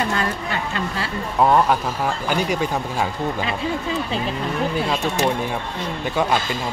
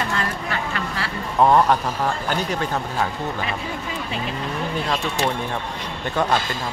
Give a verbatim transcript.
มาอัดทำพระอ๋ออัดทำพระอันนี้คือไปทำกระถางทูบเหรอครับใช่ใช่ใส่กระถางทูบนี่ครับทุกคนนี่ครับแล้วก็อัดเป็นทำ